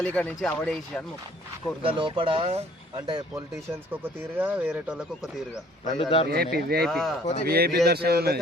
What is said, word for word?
ఇక్కడ నుంచి అవడేసి అని ఇంకా లోపల అంటే పొలిటీషియన్స్ కి ఒక తీరుగా వేరే వాళ్ళకి ఒక తీరుగా